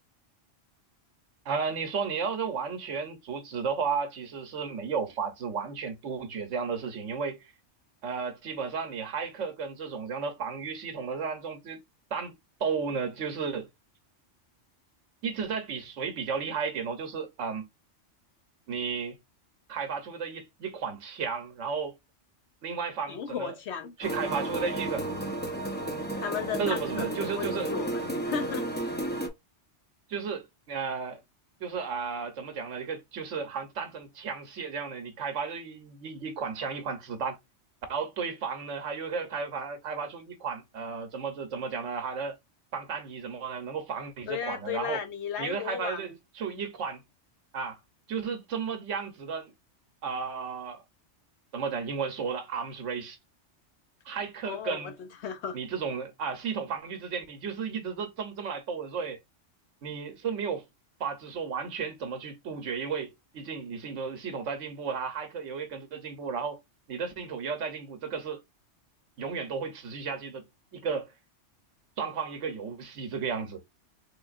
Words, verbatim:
啊、你说你要是完全阻止的话，其实是没有法子完全杜绝这样的事情，因为呃，基本上你骇客跟这种这样的防御系统的战中就战斗呢，就是一直在比谁比较厉害一点哦，就是嗯，你开发出的一一款枪，然后另外一方萤火枪去开发出的一个，他们的不是不是就是就是就是呃就是啊、呃、怎么讲呢？一个就是含战争枪械这样的，你开发出一一一款枪一款子弹，然后对方呢还有个开发开发出一款呃怎么怎么讲呢？它的防弹衣什么的能够防你这款的，然后你又开发出一款啊就是这么样子的啊、呃、怎么讲英文说的 arms race。骇客跟你这种啊系统防御之间，你就是一直这这么这么来斗的，所以你是没有法子说完全怎么去杜绝，因为毕竟你系统系统在进步，它骇客也会跟着进步，然后你的系统也要在进步，这个是永远都会持续下去的一个状况，一个游戏这个样子。